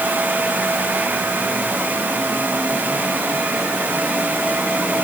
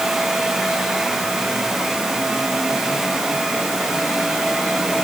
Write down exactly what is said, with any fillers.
(no speech)